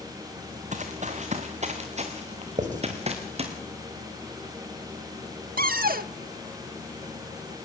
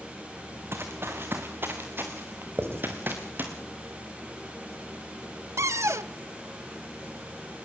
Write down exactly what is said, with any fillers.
(no speech)